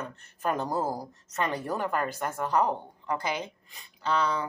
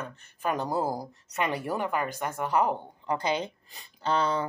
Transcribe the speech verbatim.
from the moon, from the universe as a whole, okay? Um,